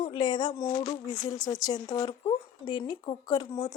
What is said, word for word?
లేదా మూడు విజిల్స్ వచ్చేంత వరకు దీన్ని కుక్కర్ మూత